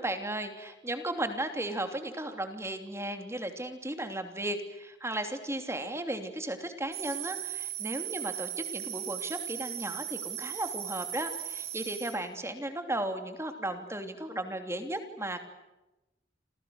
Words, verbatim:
Bạn ơi, nhóm của mình á, thì hợp với những cái hoạt động nhẹ nhàng như là trang trí bàn làm việc hoặc là sẽ chia sẻ về những cái sở thích cá nhân á. Nếu như mà tổ chức những cái buổi workshop kỹ năng nhỏ thì cũng khá là phù hợp đó. Vậy thì theo bạn sẽ nên bắt đầu những cái hoạt động từ những cái hoạt động nào dễ nhất mà